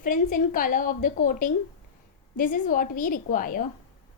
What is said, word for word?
difference in color of the coating. This is what we require.